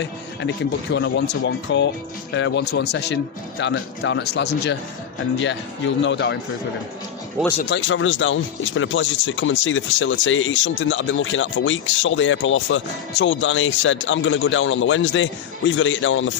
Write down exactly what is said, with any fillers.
and he can book you on a one-to-one court, uh, one-to-one session down at down at Slazenger, and yeah, you'll no doubt improve with him. Well, listen, thanks for having us down. It's been a pleasure to come and see the facility. It's something that I've been looking at for weeks. Saw the April offer, told Danny, said I'm going to go down on the Wednesday. We've got to get down on the